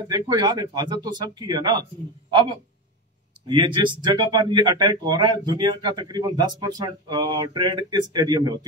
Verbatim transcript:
देखो यार हिफाजत तो सबकी है ना। अब ये जिस जगह पर ये अटैक हो रहा है, दुनिया का तकरीबन दस परसेंट ट्रेड इस एरिया में होती है।